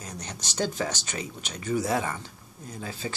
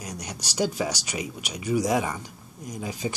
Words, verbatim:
And they have the steadfast trait, which I drew that on, and I fixed